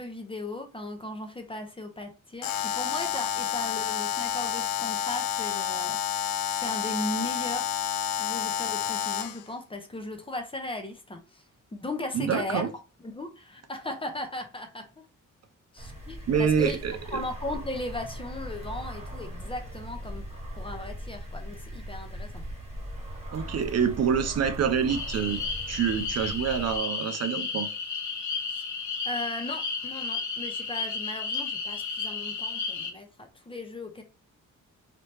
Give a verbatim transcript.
vidéo quand, quand j'en fais pas assez au pas de tir, qui pour moi est un, est un, le, le Sniper Ghost Contra, c'est un des meilleurs jeux de tir de précision, je pense, parce que je le trouve assez réaliste, donc assez Gaël. Mais... Parce qu'il faut prendre en compte l'élévation, le vent et tout, exactement comme pour un vrai tir, quoi. Donc c'est hyper intéressant. Ok, et pour le Sniper Elite, tu, tu as joué à la, à la saga ou pas? Euh, non, non, non, mais j'ai pas, malheureusement, j'ai pas suffisamment de temps pour me mettre à tous les jeux auxquels